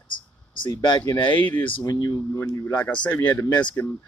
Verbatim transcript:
See, back in the eighties, when you, when you, like I said, we had the Mexican